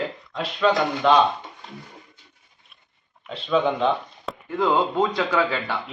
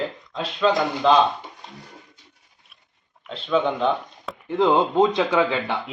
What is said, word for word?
ಅಶ್ವಗಂಧ ಅಶ್ವಗಂಧ ಇದು ಭೂಚಕ್ರ ಗೆಡ್ಡ.